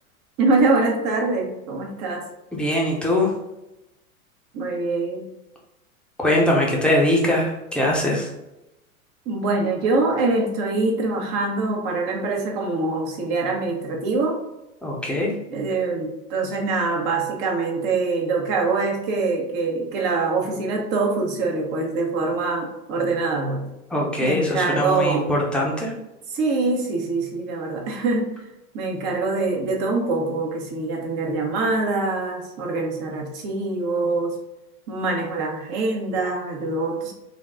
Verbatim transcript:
Hola, buenas tardes. ¿Cómo estás? Bien, ¿y tú? Muy bien. Cuéntame, ¿qué te dedicas? ¿Qué haces? Bueno, yo eh, estoy trabajando para una empresa como auxiliar administrativo. Ok, Eh, entonces, nada, básicamente lo que hago es que, que, que la oficina todo funcione pues de forma ordenada, pues. ok, Me eso suena muy encargo, importante. sí, sí, sí, sí, la verdad. Me encargo de, de todo un poco, que sí, atender llamadas, organizar archivos, manejo la agenda, ayudo